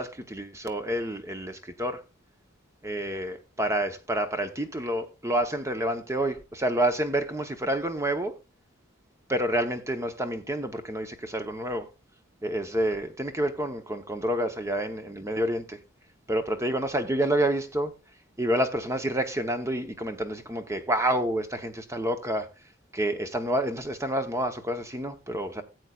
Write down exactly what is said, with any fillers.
que utilizó el, el escritor eh, para, es- para, para el título lo hacen relevante hoy. O sea, lo hacen ver como si fuera algo nuevo, pero realmente no está mintiendo porque no dice que es algo nuevo. Eh, Es, eh, tiene que ver con, con- con drogas allá en, en el Medio Oriente. Pero, pero te digo, no, o sea, yo ya lo había visto y veo a las personas así reaccionando y, y comentando así como que, wow, esta gente está loca, que estas nuevas, estas, estas nuevas modas o cosas así, ¿no? Pero, o sea,